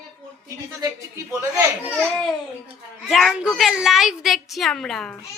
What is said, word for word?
টিভিতে দেখছি কি বলে দে জাঙ্কুকে লাইভ দেখছি আমরা।